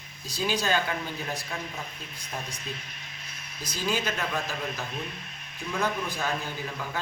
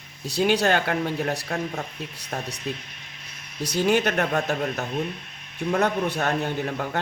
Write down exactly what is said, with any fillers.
Di sini saya akan menjelaskan praktik statistik. Di sini terdapat tabel tahun, jumlah perusahaan yang dilembangkan